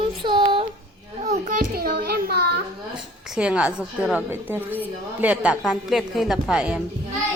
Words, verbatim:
Kaya nga sa tira beter. Pleta kan plet kay lapa em.